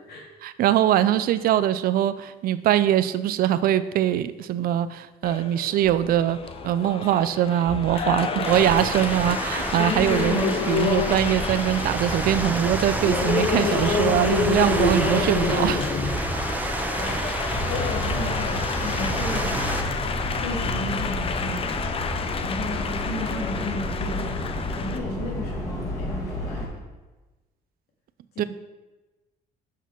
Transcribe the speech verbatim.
然后晚上睡觉的时候，你半夜时不时还会被什么呃你室友的呃梦话声啊、磨滑磨牙声啊，啊还有人比如说半夜三更打着手电筒窝在被子里看小说啊，那种亮光你都睡不着。对。